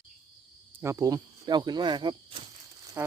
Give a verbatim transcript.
ครับผมไปเอาขึ้นมาครับ